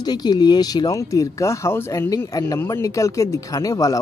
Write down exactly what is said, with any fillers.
के लिए शिलोंग तीर का हाउस एंडिंग एंड नंबर निकल के दिखाने वाला